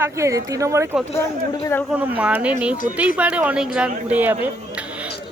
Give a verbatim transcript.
বাকি আছে তিন নম্বরে কত রান ঘুরবে তার কোনো মানে নেই, হতেই পারে অনেক রান ঘুরে যাবে।